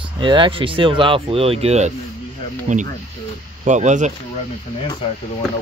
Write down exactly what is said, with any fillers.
It actually seals off really good when you. What was it? The Remington Insight, the one